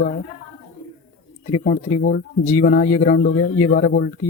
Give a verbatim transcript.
three point three volt जी बना, ये ground हो गया, ये बारह वोल्ट की